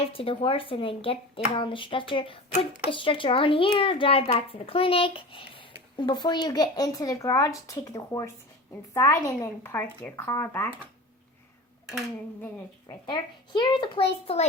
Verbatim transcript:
to the horse and then get it on the stretcher. Put the stretcher on here, drive back to the clinic. Before you get into the garage, take the horse inside and then park your car back. And then it's right there. Here's a place to like